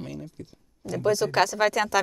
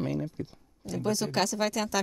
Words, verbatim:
também, né? Porque depois o Cássio vai tentar